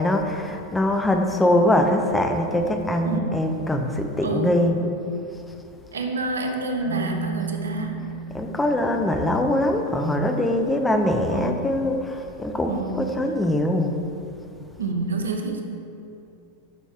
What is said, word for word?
nó nó hên xui quá ở khách sạn nên cho chắc ăn em cần sự tiện nghi. Em em lên là gọi cho ta. Em có lên mà lâu lắm rồi, hồi đó đi với ba mẹ chứ em cũng không có nhớ nhiều. Ừ,